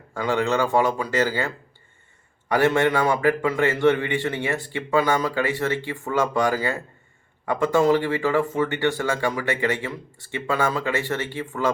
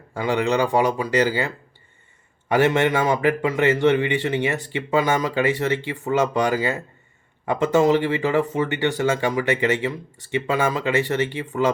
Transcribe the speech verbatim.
அதனால் ரெகுலராக ஃபாலோ பண்ணிட்டே இருங்க. அதே மாதிரி நாம் அப்டேட் பண்ணுற எந்த ஒரு வீடியோஸும் நீங்கள் ஸ்கிப் பண்ணாமல் கடைசி வரைக்கும் ஃபுல்லாக பாருங்கள். அப்போ தான் உங்களுக்கு வீட்டோட ஃபுல் டீட்டெயில்ஸ் எல்லாம் கம்ப்ளீட்டாக கிடைக்கும். ஸ்கிப் பண்ணாமல் கடைசி வரைக்கும் ஃபுல்லாக